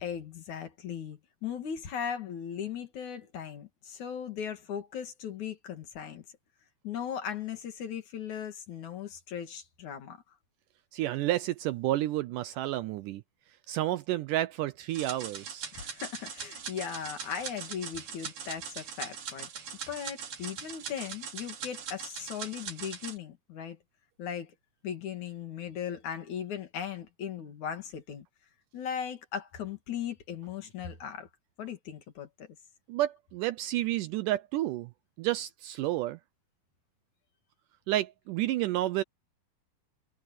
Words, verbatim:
Exactly. Movies have limited time, so they are focused to be concise. No unnecessary fillers, no stretched drama. See, unless it's a Bollywood masala movie, some of them drag for three hours. Yeah, I agree with you. That's a fair point. But even then, you get a solid beginning, right? Like beginning, middle, and even end in one sitting. Like a complete emotional arc. What do you think about this? But web series do that too, just slower. Like reading a novel